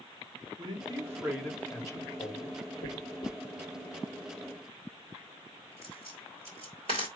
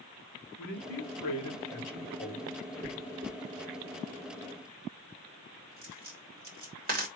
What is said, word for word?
Wouldn't you be afraid of catching cold?